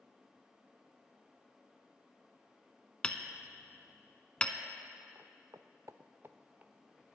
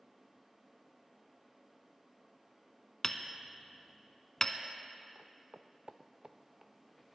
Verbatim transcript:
(no speech)